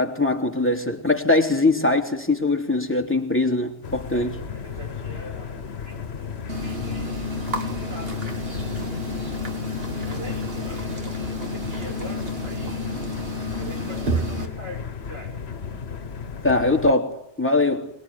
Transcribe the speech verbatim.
tomar conta dessa, para te dar esses insights assim sobre o financeiro da tua empresa, né? Importante. Tá, eu topo. Valeu.